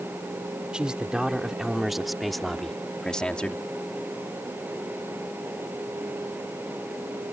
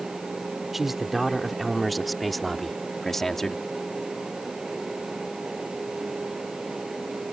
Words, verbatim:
She's the daughter of Elmers of Space Lobby, Chris answered.